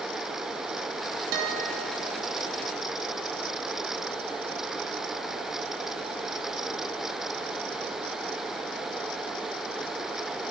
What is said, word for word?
(no speech)